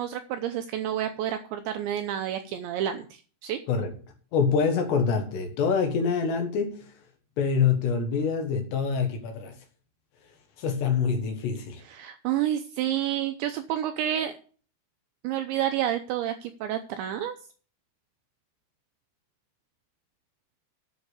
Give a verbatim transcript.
Los recuerdos es que no voy a poder acordarme de nada de aquí en adelante, ¿sí? Correcto. O puedes acordarte de todo de aquí en adelante, pero te olvidas de todo de aquí para atrás. Eso está muy difícil. Ay, sí, yo supongo que me olvidaría de todo de aquí para atrás.